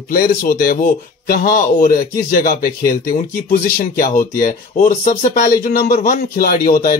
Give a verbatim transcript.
Players होते हैं वो कहां और किस जगह पे खेलते हैं, उनकी पोजीशन क्या होती है। और सबसे पहले जो नंबर वन खिलाड़ी होता है